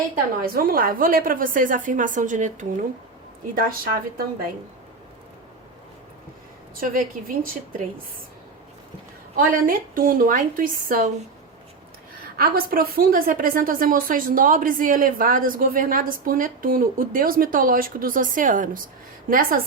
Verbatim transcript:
Eita, nós, vamos lá. Eu vou ler para vocês a afirmação de Netuno e da chave também. Deixa eu ver aqui, vinte e três. Olha, Netuno, a intuição. Águas profundas representam as emoções nobres e elevadas governadas por Netuno, o deus mitológico dos oceanos. Nessas